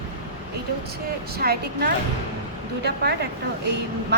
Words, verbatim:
এইটা হচ্ছে sciatic nerve, দুইটা পার্ট, একটা এই